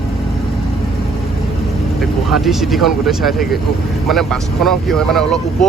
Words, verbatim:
গুৱাহাটী চিটিখন গোটেই চাই থাকে মানে বাছখনৰ কি হয় মানে অলপ ওপৰ